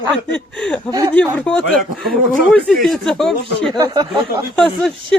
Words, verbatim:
А мені в рота гусениця вообще.